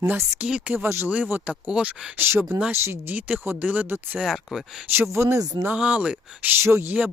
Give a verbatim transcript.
Наскільки важливо також, щоб наші діти ходили до церкви, щоб вони знали, що є